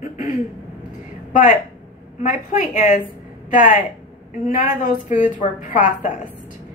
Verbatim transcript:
But my point is that none of those foods were processed.